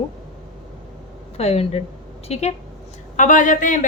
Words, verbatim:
Five hundred. ठीक है, अब आ जाते हैं